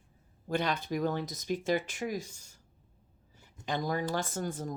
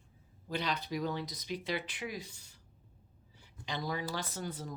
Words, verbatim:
would have to be willing to speak their truth and learn lessons and